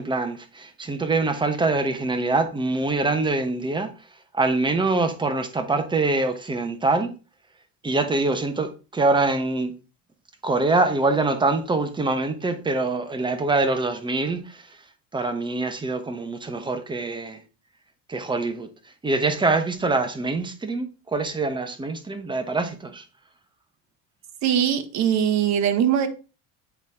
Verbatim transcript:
En plan, siento que hay una falta de originalidad muy grande hoy en día, al menos por nuestra parte occidental. Y ya te digo, siento que ahora en Corea, igual ya no tanto últimamente, pero en la época de los dos mil, para mí ha sido como mucho mejor que, que Hollywood. Y decías que habías visto las mainstream. ¿Cuáles serían las mainstream? La de Parásitos. Sí, y del mismo